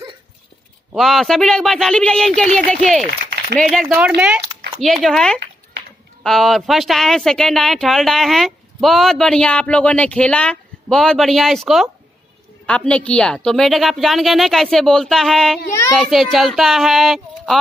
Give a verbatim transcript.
वाह, सभी लोग बात ताली बजाइए इनके लिए। देखिए मेडक दौड़ में ये जो है और फर्स्ट आए हैं, सेकंड आए, थर्ड आए हैं। बहुत बढ़िया आप लोगों ने खेला, बहुत बढ़िया इसको आपने किया। तो मेडक आप जान गए ना कैसे बोलता है, कैसे चलता है।